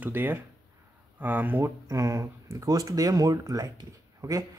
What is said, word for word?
to there uh, more uh, goes to there more likely. Okay,